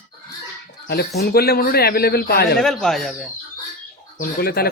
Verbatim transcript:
তাহলে ফোন করলে মোটামুটি অ্যাভেলেবেল পাওয়া যাবে অ্যাভেলেবেল পাওয়া যাবে ফোন করলে তাহলে